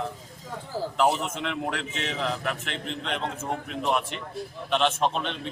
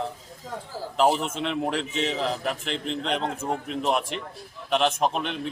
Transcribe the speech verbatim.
দাউদ হোসেনের মোড়ের যে ব্যবসায়ীবৃন্দ এবং যুবকবৃন্দ আছে তারা সকলের